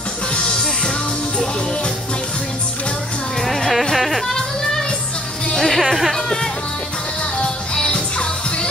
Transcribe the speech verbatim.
My prince will come.